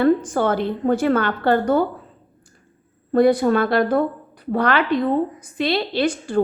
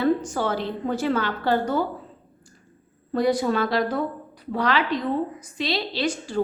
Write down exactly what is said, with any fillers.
I am sorry, मुझे माफ़ कर दो, मुझे क्षमा कर दो। व्हाट यू से इज़ ट्रू,